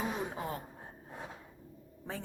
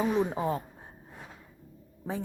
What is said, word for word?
ต้องรุนออก